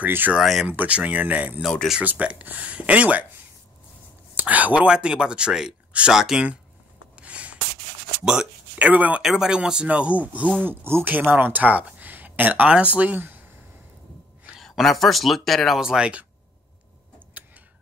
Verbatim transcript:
Pretty sure I am butchering your name. No disrespect. Anyway, what do I think about the trade? Shocking. But everybody everybody wants to know who who who came out on top. And honestly, when I first looked at it, I was like,